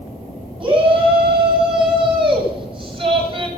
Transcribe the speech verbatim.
Woo! Self